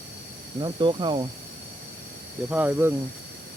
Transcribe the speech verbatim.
น้ำตกเฮาเดี๋ยวพาไปเบิ่ง